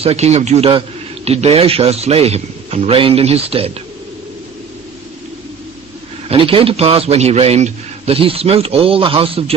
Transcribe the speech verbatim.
The king of Judah did Baasha slay him, and reigned in his stead. And it came to pass, when he reigned, that he smote all the house of